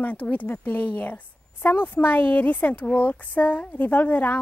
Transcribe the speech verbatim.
with the players. Some of my recent works revolve around